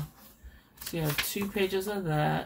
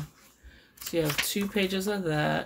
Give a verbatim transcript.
So you have two pages of that.